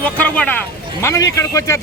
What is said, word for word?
ఒక్కరు కూడా మనం ఇక్కడికి వచ్చే